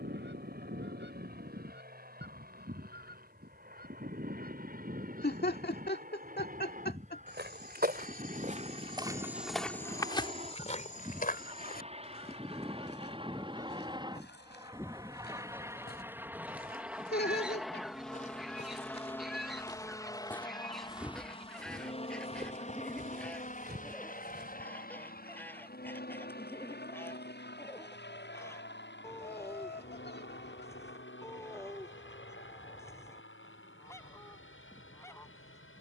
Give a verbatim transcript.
(no speech)